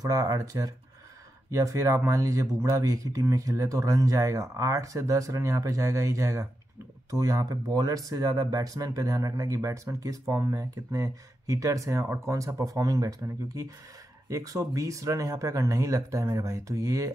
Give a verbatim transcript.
थोड़ा आर्चर या फिर आप मान लीजिए बुमराह भी एक ही टीम में खेल रहे तो रन जाएगा, आठ से दस रन यहाँ पे जाएगा ही जाएगा। तो यहाँ पे बॉलर्स से ज़्यादा बैट्समैन पे ध्यान रखना कि बैट्समैन किस फॉर्म में है, कितने हिटर्स हैं और कौन सा परफॉर्मिंग बैट्समैन है, क्योंकि एक सौ बीस रन यहाँ पे अगर नहीं लगता है मेरे भाई तो ये